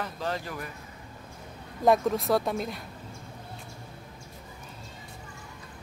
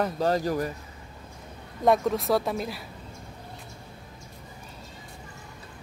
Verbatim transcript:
Va a llover. La cruzota, mira.